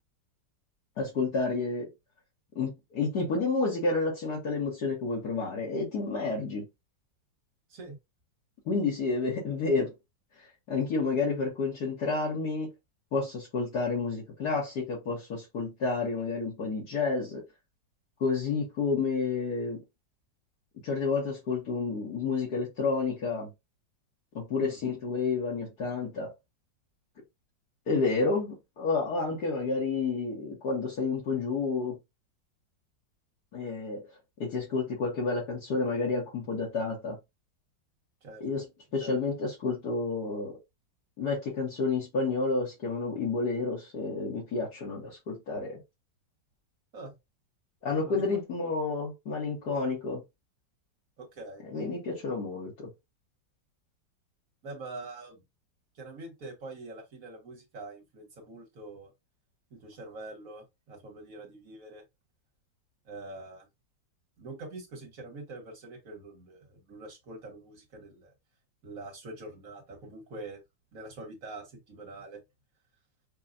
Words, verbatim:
ascoltare un- il tipo di musica relazionata all'emozione che vuoi provare e ti immergi. Sì. Quindi sì, è, ve- è vero. Anch'io magari per concentrarmi posso ascoltare musica classica, posso ascoltare magari un po' di jazz, così come certe volte ascolto un- musica elettronica oppure synthwave anni ottanta. È vero, o anche magari quando sei un po' giù e, e ti ascolti qualche bella canzone, magari anche un po' datata. Io Certo, s- certo. specialmente ascolto vecchie canzoni in spagnolo, si chiamano i boleros, e mi piacciono da ascoltare. Ah, Hanno quel li con- ritmo malinconico, ok. e mi, mi piacciono molto. Beh, ma chiaramente poi alla fine la musica influenza molto il tuo cervello, la tua maniera di vivere. Eh, non capisco sinceramente le persone che non, non ascoltano musica nel- nella sua giornata, comunque nella sua vita settimanale.